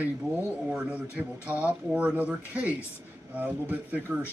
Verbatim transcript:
table or another tabletop or another case, uh, a little bit thicker